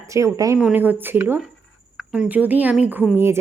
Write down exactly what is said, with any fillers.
রাত্রে ওটাই মনে হচ্ছিল, যদি আমি ঘুমিয়ে যাই।